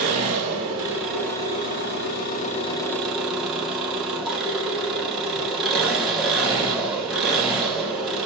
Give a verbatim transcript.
(no speech)